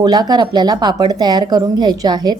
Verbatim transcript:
गोलाकार आपल्याला पापड तयार करून घ्यायचे आहेत.